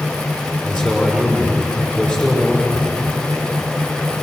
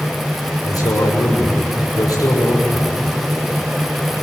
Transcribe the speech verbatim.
And so I know you, but still don't